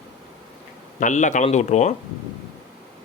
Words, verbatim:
நல்லா கலந்து விட்ருவோம்.